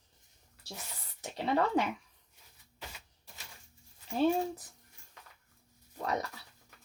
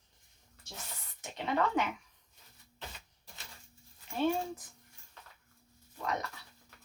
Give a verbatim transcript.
Just sticking it on there. And voila.